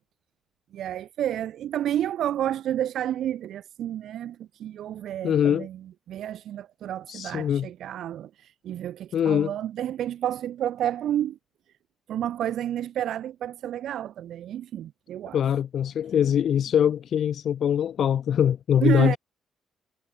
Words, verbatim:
E aí ver. E também eu go gosto de deixar livre, assim, né, para o que houver Uhum. também, ver a agenda cultural da cidade, Sim. chegar e ver o que que tá Uhum. rolando. De repente, posso ir para até para um para uma coisa inesperada que pode ser legal também, enfim, eu acho. Claro, com certeza. E isso é algo que em São Paulo não falta, novidade. É.